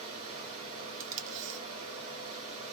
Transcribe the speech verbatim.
(no speech)